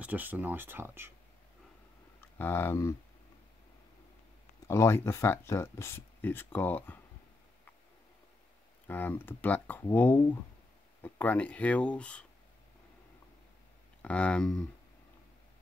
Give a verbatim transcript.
It's just a nice touch. Um, I like the fact that it's got um, the black wall, the granite hills, um,